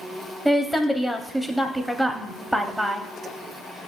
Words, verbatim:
There is somebody else who should not be forgotten, by the by.